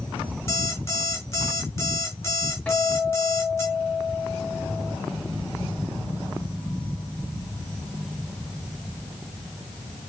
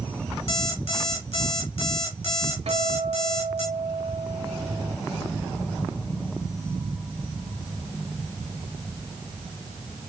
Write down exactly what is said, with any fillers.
(no speech)